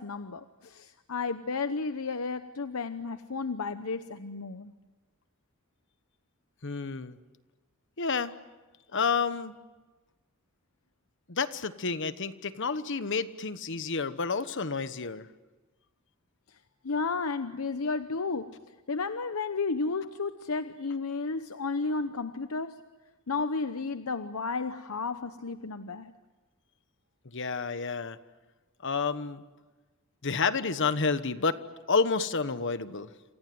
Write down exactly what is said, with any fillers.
number. I barely react when my phone vibrates anymore. Hmm. Yeah. Um. That's the thing. I think technology made things easier, but also noisier. Yeah, and busier too. Remember when we used to check emails only on computers? Now we read the while half asleep in a bed. Yeah, yeah. Um. The habit is unhealthy, but almost unavoidable.